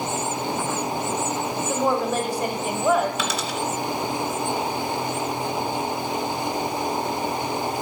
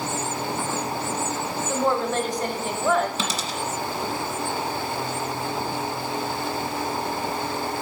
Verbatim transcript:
the more religious anything was.